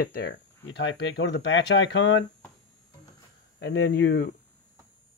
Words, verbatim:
it there. You type it, go to the batch icon, and then you